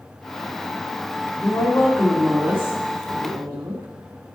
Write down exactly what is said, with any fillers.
You are welcome, Lois.